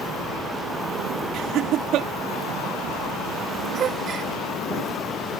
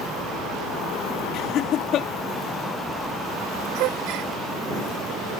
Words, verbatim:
(no speech)